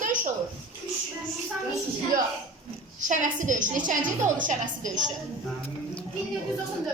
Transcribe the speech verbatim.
döyüş olur? Yox. Şəməsi döyüşü. Neçənci ildə oldu Şəməsi döyüşü? bin doqquz yüz doxsan dörd.